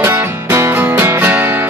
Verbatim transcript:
(no speech)